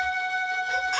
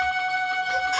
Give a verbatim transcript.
(no speech)